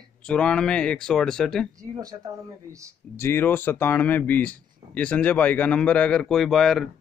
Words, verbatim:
चौरानवे एक सौ अड़सठ जीरो सतानवे बीस जीरो सतानवे बीस। ये संजय भाई का नंबर है। अगर कोई बायर